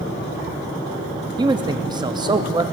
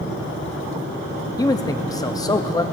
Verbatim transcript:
Humans think themselves so clever.